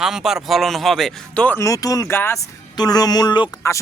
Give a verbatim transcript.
Bumper ফলন হবে। তো নতুন গাছ তুলনামূলক